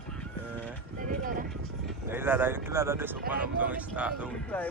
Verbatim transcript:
Eh. Dahil lalayo nila dati so paano mo itong isda doon.